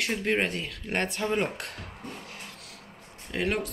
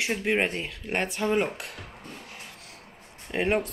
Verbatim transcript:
Should be ready. Let's have a look. It looks